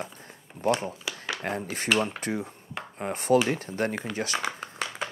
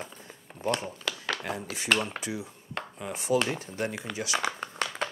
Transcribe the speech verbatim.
bottle. And if you want to uh, fold it, then you can just